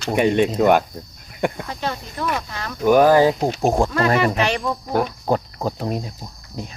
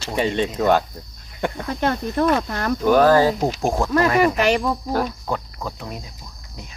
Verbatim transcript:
ไก่เล็กกว่าพระเจ้าสีโทษถามปูปูปูกดตรงไหนกันครับกดกดตรงนี้เลยปูนี่